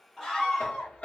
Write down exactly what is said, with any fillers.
(no speech)